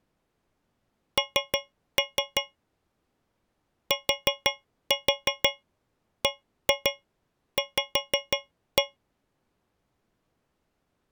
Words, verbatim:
(no speech)